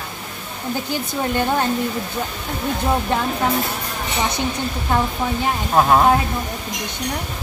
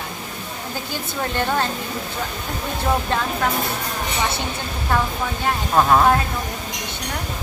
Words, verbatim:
When the kids were little and we would dro we drove down from Washington to California and uh-huh. the car had no air conditioner.